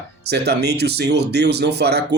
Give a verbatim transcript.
Certamente o Senhor Deus não fará